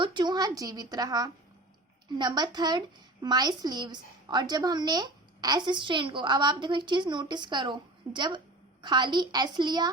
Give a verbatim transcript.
तो चूहा जीवित रहा। नंबर थर्ड, माइस लीव्स। और जब हमने एस स्ट्रेन को, अब आप देखो एक चीज़ नोटिस करो, जब खाली एस लिया